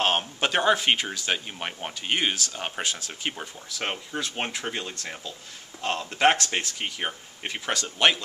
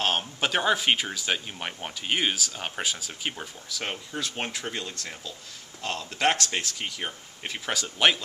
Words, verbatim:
Um, but there are features that you might want to use uh, pressure-sensitive keyboard for. So here's one trivial example. Uh, the backspace key here, if you press it lightly,